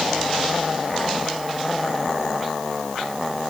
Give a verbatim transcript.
(no speech)